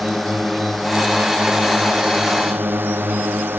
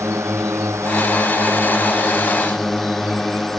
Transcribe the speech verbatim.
(no speech)